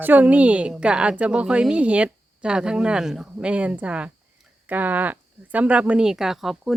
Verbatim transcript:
ช่วงนี้ก็อาจจะบ่ค่อยมีเฮ็ดจ้าทั้งนั้นแม่นจ้าก็สำหรับมื้อนี้ก็ขอบคุณ